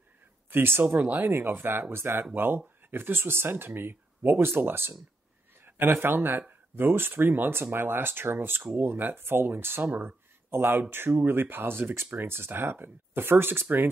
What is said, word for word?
The silver lining of that was that, well, if this was sent to me, what was the lesson? And I found that those three months of my last term of school and that following summer allowed two really positive experiences to happen. The first experience